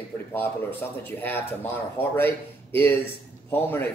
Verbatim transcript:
pretty popular. Something that you have to monitor heart rate is home and